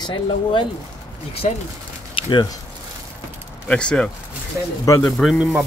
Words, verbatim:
Excel Lowell. Excel. Yes. Excel. Excel. But they bring me my